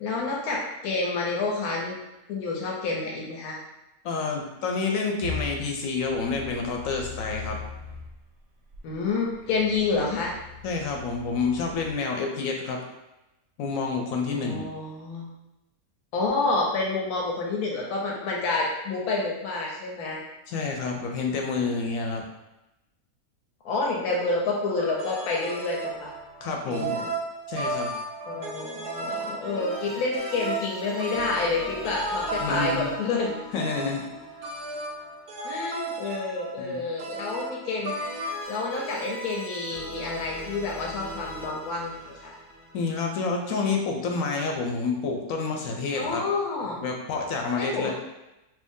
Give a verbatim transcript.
แล้วนอกจากเกม Mario Kart นี่คุณอยู่ชอบเกมไหนอีกไหมคะเอ่อตอนนี้เล่นเกมใน พี ซี ครับผมเล่นเป็น Counter Strike ครับอืมเกมยิงเหรอคะใช่ครับผมผมชอบเล่นแนว เอฟ พี เอส ครับมุมมองบุคคลที่หนึ่งอ๋ออ๋อเป็นมุมมองบุคคลที่หนึ่งแล้วก็มันมันจะมูฟไปมูฟมาใช่ไหมใช่ครับแบบเห็นแต่มืออย่างเงี้ยครับอ๋อเห็นแต่มือแล้วก็ปืนแล้วก็ไปเรื่อยๆตรงนั้นครับผมใช่ครับอ๋อเออกิ๊บเล่นเกมยิงไม่ค่อยได้เลยกิ๊บแบบมักจะตายกับเพื่อนเออเออแล้วมีเกมแล้วนอกจากเล่นเกมมีมีอะไรที่แบบว่าชอบทำว่างๆไหมคะนี่ครับที่ว่าช่วงนี้ปลูกต้นไม้ครับผมผมปลูกต้นมะเขือเทศอ๋ครับอแบบเพาะจากเมล็ดเลย